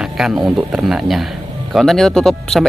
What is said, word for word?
akan untuk ternaknya. Kawan-kawan, kita tutup sampai